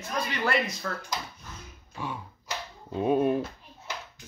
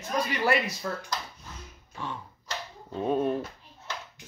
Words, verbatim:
It's supposed to be ladies first. Oh.